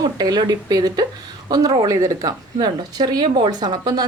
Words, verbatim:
മുട്ടയിൽ ഡിപ്പ് ചെയ്തിട്ട് ഒന്ന് റോൾ ചെയ്തെടുക്കാം. ഇതുണ്ടോ ചെറിയ ബോൾസാണ്. അപ്പോൾ